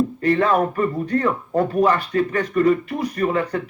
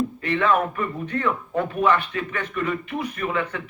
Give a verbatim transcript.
Et là, on peut vous dire, on pourrait acheter presque le tout sur cette